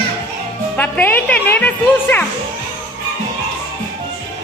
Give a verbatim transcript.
Pa pejte, ne me slušam.